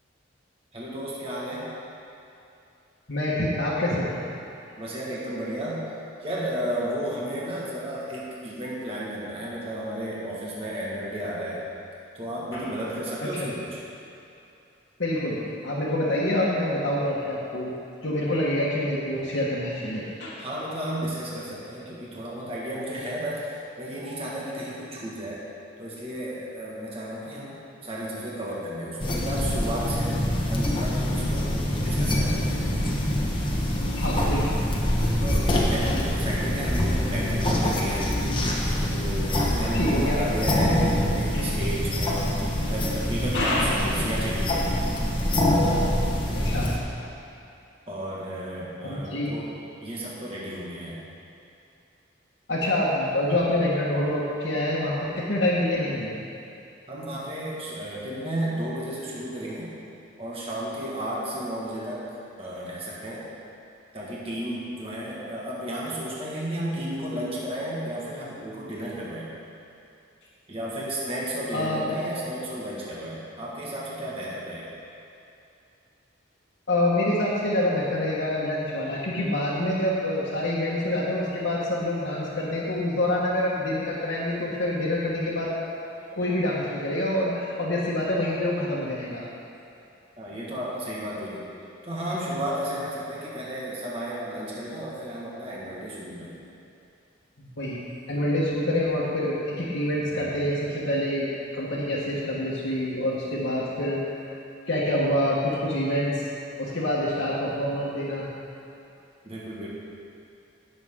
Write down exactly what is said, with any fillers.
Hello दोस्त, क्या हाल है। मैं ठीक। आप कैसे हैं? बस यार एकदम बढ़िया। यार अ, वो हमें ना जरा एक इवेंट प्लान करना है, मतलब हमारे ऑफिस में एनुअल डे आ रहा है। तो आप मेरी मदद कर सकते हो अच्छा, उसमें कुछ। बिल्कुल। आप मेरे को बताइए और मैं बताऊंगा फिर आपको जो मेरे को लगेगा कि मेरे को शेयर करना चाहिए। हाँ मतलब हम डिस्कस कर सकते हैं क्योंकि थोड़ा बहुत आइडिया मुझे है, बट मैं ये नहीं चाहता कि कहीं कुछ छूट जाए। तो इसलिए अ, मैं चाह रहा हूँ कि हम सारी चीज़ें कवर कर लें उसमें, एक बार शुरुआत से अंत तक हम उसको डिस्कस करें। हाँ, बिल्कुल। तो ठीक है, हम फ्राइडे का हमने वो प्लानिंग शुरू करी है। तो हमने ठीक है। बोला गया है एक स्टेज और तकरीबन पाँच सौ कुर्सियाँ चाहिए। अच्छा। और अ, जी। तो ये सब तो रेडी हो गया है। अच्छा, अ, जो आपने वेन्यू किया है वहाँ पर कितने टाइम के लिए करेंगे? हम वहाँ पे श- अ, दिन में दो बजे से शुरू करेंगे और शाम के आठ से नौ बजे तक अ, रह सकते हैं, ताकि टीम जो है अ, अब यहाँ पे सोचना ये है कि हम टीम को लंच कराएं या फिर हम उनको डिनर करवाएं, या फिर स्नैक्स और डिनर अ, करवाएं या स्नैक्स और लंच करवाएं। आपके हिसाब से क्या बेहतर रहेगा। अ, मेरे हिसाब से ज़्यादा बेहतर रहेगा लंच वाला, क्योंकि बाद में जब अ, सारे इवेंट्स हो जाते हैं उसके बाद सब लोग डांस करते हैं, तो उस दौरान अगर हम डिनर कराएंगे तो फिर डिनर करने के बाद कोई भी डांस कर जाएगा और ऑब्वियस सी बात है वहीं पे वो खत्म हो जाएगा। हाँ, ये तो आपने सही बात बोली। तो हाँ, हम शुरुआत ऐसे कर सकते हैं कि पहले सब आएं और लंच कर लें और फिर हम अपना एनुअल डे शुरू करें। वही एनुअल डे शुरू करें और फिर एक एक इवेंट्स करते हैं। सबसे पहले कंपनी कैसे स्टेब्लिश हुई और उसके बाद फिर क्या क्या हुआ, कुछ कुछ इवेंट्स, उसके बाद स्टार परफॉर्मर देना। बिल्कुल बिल्कुल।